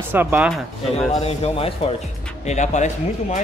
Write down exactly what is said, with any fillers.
Essa barra. Ele é o laranjão mais forte. Ele aparece muito mais